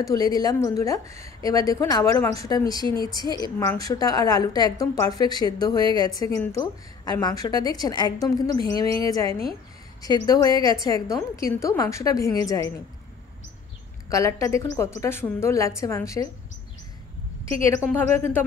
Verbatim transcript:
তুলে দিলাম বন্ধুরা। এবার দেখুন আবারও মাংসটা মিশিয়ে নিচ্ছি। মাংসটা আর আলুটা একদম পারফেক্ট সেদ্ধ হয়ে গেছে কিন্তু, আর মাংসটা দেখছেন একদম কিন্তু ভেঙে ভেঙে যায়নি, সেদ্ধ হয়ে গেছে একদম, কিন্তু মাংসটা ভেঙে যায়নি। কালারটা দেখুন কতটা সুন্দর লাগছে মাংসের। ঠিক এরকমভাবে কিন্তু